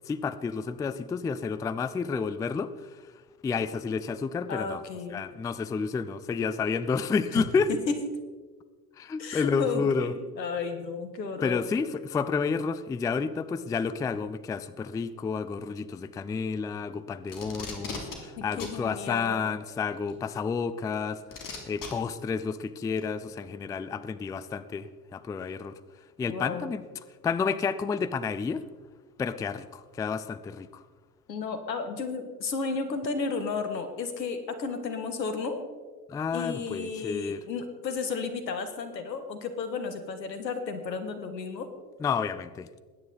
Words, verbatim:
sí, partirlos en pedacitos y hacer otra masa y revolverlo. Y a esa sí le eché azúcar, pero Ah, no, ok. o sea, no se solucionó, seguía sabiendo horrible, te lo Ok. juro. Ay, no, qué Pero horror. sí, fue, fue a prueba y error. Y ya ahorita, pues ya lo que hago me queda súper rico. Hago rollitos de canela, hago pan de bonos, Ay, qué hago genial. croissants, hago pasabocas, eh, postres, los que quieras. O sea, en general aprendí bastante a prueba y error. Y el pan Wow. también. El pan no me queda como el de panadería, pero queda rico, queda bastante rico. No, ah, yo sueño con tener un horno. Es que acá no tenemos horno Ah, no puede y ser. mm, pues eso limita bastante, ¿no? Aunque pues bueno, se puede hacer en sartén, pero no es lo mismo. No, obviamente.